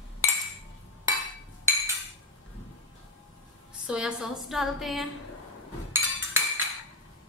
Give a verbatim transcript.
soya sauce डालते हैं,